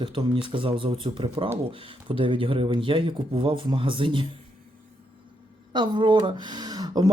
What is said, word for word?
хто мені сказав за оцю приправу по дев'ять гривень, я її купував в магазині Аврора.